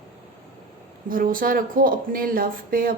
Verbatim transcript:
भरोसा रखो अपने लव पे,